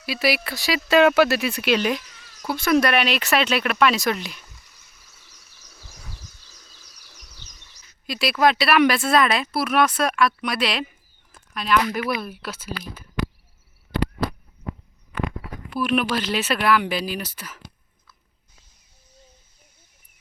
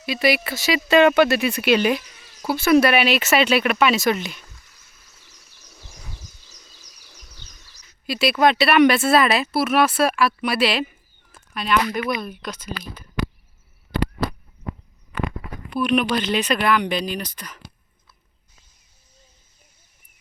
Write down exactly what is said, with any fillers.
इथं एक शेततळ पद्धतीचं केले, खूप सुंदर आहे आणि एक साईडला इकडे पाणी सोडले. इथे एक वाटेत आंब्याचं झाड आहे, पूर्ण असं आतमध्ये आहे आणि आंबे बघ कसले पूर्ण भरले सगळं आंब्यांनी नुसतं.